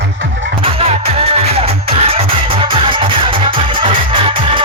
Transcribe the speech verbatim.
(no speech)